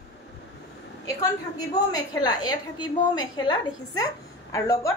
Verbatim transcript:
এখন থাকিব মেখেলা এ থাকিব মেখেলা দেখিছে আৰু লগত